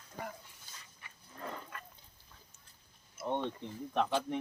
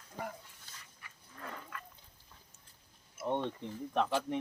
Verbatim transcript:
Oh, hindi takat na